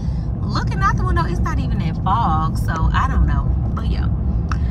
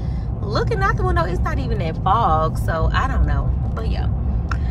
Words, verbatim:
Looking out the window, it's not even that fog, so I don't know. But yeah.